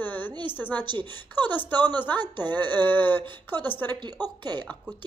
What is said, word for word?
niste, znači, kao da ste ono, znate, kao da ste rekli, ok, ako ti